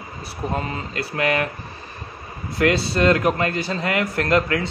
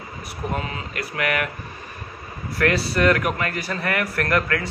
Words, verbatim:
इसको हम इसमें फेस रिकॉग्नाइजेशन है, फिंगरप्रिंट्स